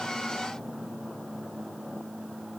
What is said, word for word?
(no speech)